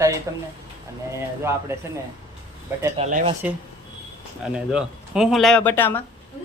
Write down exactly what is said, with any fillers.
બતાવીએ તમને. અને જો આપણે છે ને બટાટા લાવ્યા છે. અને જો હું હું લાવ્યા બટામાં